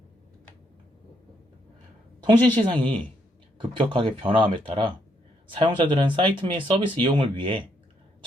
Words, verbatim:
통신 시장이 급격하게 변화함에 따라 사용자들은 사이트 및 서비스 이용을 위해